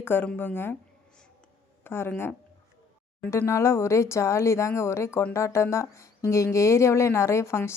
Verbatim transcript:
கரும்புங்க பாருங்கள். ரெண்டு நாளாக ஒரே ஜாலி தாங்க, ஒரே கொண்டாட்டம் தான். இங்கே எங்கள் ஏரியாவிலே நிறைய ஃபங்க்ஷன்